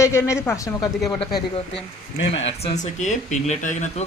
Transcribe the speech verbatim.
ඒකෙන් නේද ප්‍රශ්නේ මොකද්ද කියලා පොඩ්ඩක් පැහැදිලි කරොත් එහෙම. මෙහෙම AdSense එකේ පින්ලෙට් එක නැතුව